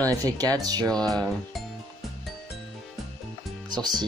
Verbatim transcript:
J'en ai fait quatre sur... Euh... sur six.